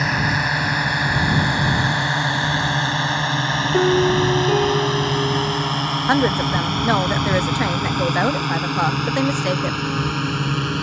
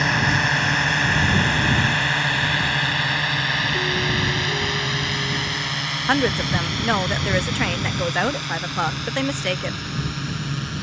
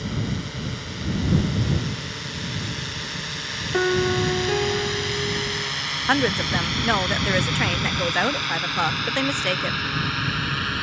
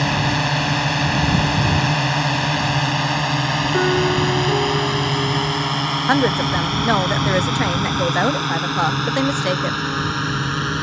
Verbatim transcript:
Hundreds of them know that there is a train that goes out at five o'clock, but they mistake it.